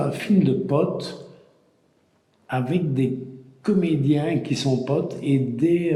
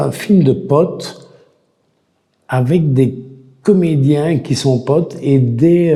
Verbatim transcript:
Un film de potes avec des comédiens qui sont potes et des